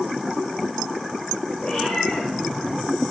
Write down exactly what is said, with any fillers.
(no speech)